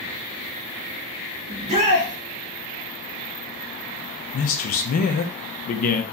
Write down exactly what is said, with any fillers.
Mister Smith, began